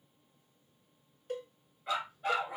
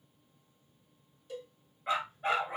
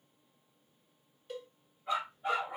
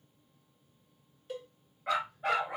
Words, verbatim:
(no speech)